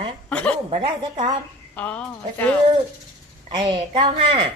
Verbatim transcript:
ลุงมาได้สักคำก็คือไอ้เก้าห้า